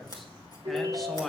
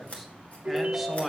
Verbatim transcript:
and so on.